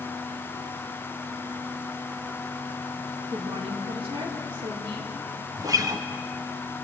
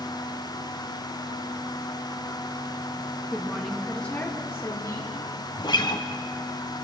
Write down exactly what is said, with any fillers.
Good morning, Professor. So we